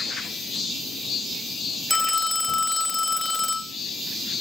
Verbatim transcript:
(no speech)